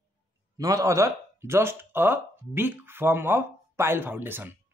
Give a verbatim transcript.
not other, just a big form of pile foundation.